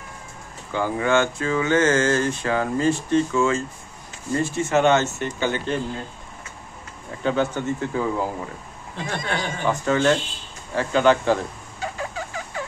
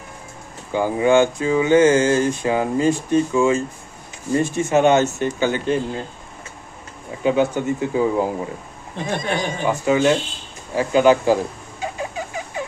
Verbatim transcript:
congratulation মিষ্টি কই মিষ্টি ছাড়া আইসে কালে কেমনে একটা বাচ্চা দিতে তো হইব আমার পাঁচটা হইলে একটা ডাক্তারে